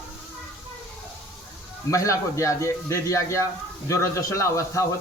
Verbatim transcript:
महिला को दिया दे दिया गया। जो रजस्वला अवस्था होती